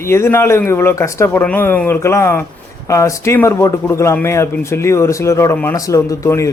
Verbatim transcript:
எதனால இவங்க இவ்வளோ கஷ்டப்படணும், இவங்களுக்கெல்லாம் ஸ்டீமர் போட்டு கொடுக்கலாமே அப்படின்னு சொல்லி ஒரு சிலரோட மனசில் வந்து தோணி